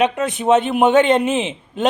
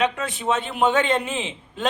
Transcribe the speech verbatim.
doctor Shivaji मगर यांनी